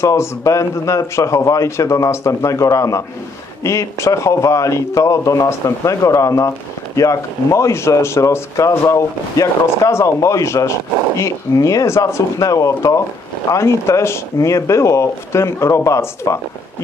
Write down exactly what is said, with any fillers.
co zbędne przechowajcie do następnego rana. I przechowali to do następnego rana, jak Mojżesz rozkazał, jak rozkazał Mojżesz, i nie zacuchnęło to, ani też nie było w tym robactwa.